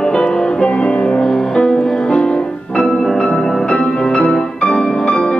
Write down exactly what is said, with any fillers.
(no speech)